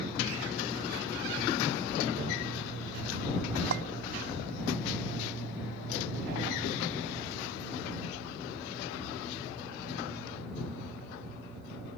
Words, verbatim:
(no speech)